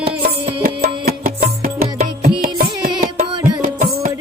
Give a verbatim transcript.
(no speech)